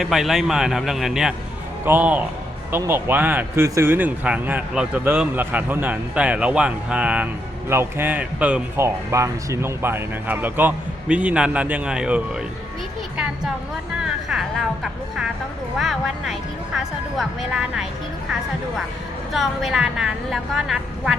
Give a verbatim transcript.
ไปไล่มานะครับดังนั้นเนี่ยก็ต้องบอกว่าคือซื้อหนึ่งครั้งอ่ะเราจะเริ่มราคาเท่านั้นแต่ระหว่างทางเราแค่เติมของบางชิ้นลงไปนะครับแล้วก็วิธีนั้นนั้นยังไงเอ่ยวิธีการจองล่วงหน้าค่ะเรากับลูกค้าต้องดูว่าวันไหนที่ลูกค้าสะดวกเวลาไหนที่ลูกค้าสะดวกจองเวลานั้นแล้วก็นัดวัน